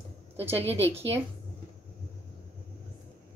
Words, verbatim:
तो चलिए देखिए।